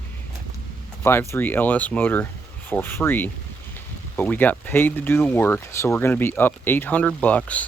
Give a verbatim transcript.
five three L S motor for free, but we got paid to do the work, so we're going to be up eight hundred bucks.